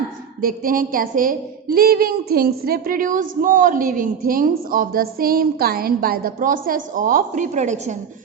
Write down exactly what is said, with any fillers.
देखते हैं कैसे। Living things reproduce more living things of the same kind by the process of reproduction.